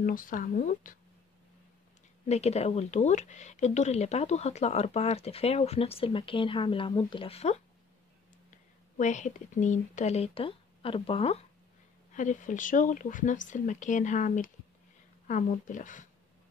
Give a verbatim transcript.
نص عمود ده كده اول دور. الدور اللي بعده هطلع اربعة ارتفاع وفي نفس المكان هعمل عمود بلفة، واحد اتنين تلاتة اربعة، هلف الشغل وفي نفس المكان هعمل عمود بلفة.